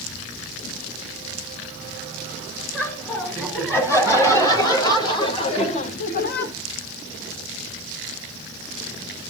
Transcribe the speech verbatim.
(no speech)